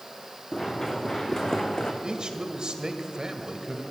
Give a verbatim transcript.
Each little snake family could